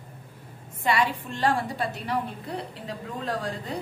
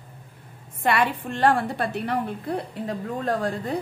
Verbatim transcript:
saree full-ஆ வந்து பாத்தீங்கன்னா உங்களுக்கு இந்த ப்ளூல வருது.